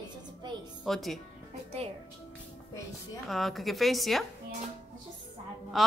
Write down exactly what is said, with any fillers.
It's a face. 어디? Right there. Face야? 아, 그게 페이스야? Yeah. It's just sad.